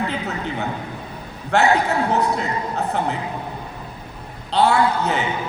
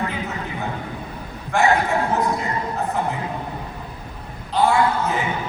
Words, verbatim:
twenty twenty-one, Vatican hosted a summit on a